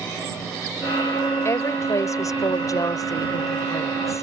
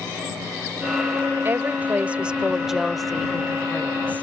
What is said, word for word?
Every place was full of jealousy and complaints.